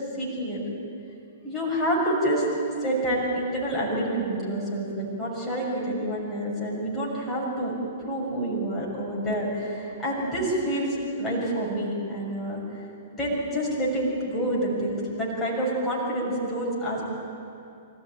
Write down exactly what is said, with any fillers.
seeking it. You have to just set an internal agreement with yourself, like not sharing with anyone else, and you don't have to prove who you are over there. And this feels right for me, and uh, then just letting go with the things. That kind of confidence don't ask